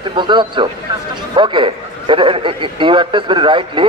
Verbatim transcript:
বলতে যাচ্ছ? ওকে, you address very rightly.